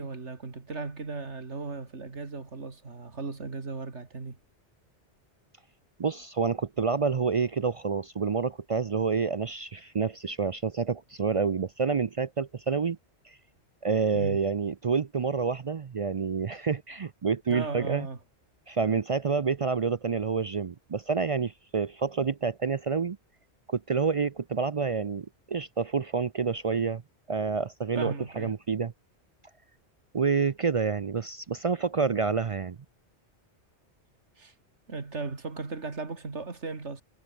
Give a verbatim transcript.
ولا كنت بتلعب كده اللي هو في الأجازة وخلاص هخلص أجازة وأرجع تاني؟ بص، هو انا كنت بلعبها اللي هو ايه كده وخلاص، وبالمره كنت عايز اللي هو ايه انشف نفسي شويه عشان ساعتها كنت صغير قوي. بس انا من ساعه ثالثه ثانوي آه امم. يعني طولت مره واحده يعني بقيت اه طويل اه فجاه. اه. فمن ساعتها بقى بقيت العب رياضه تانية اللي هو الجيم. بس انا يعني في الفتره دي بتاعت تانية ثانوي كنت اللي هو ايه كنت بلعبها يعني قشطه فور فان كده شويه، آه استغل وقتي في فاهمك حاجه اه. مفيده وكده يعني. بس بس انا بفكر ارجع لها يعني. انت بتفكر ترجع تلعب بوكس؟ انت وقفت امتى اصلا؟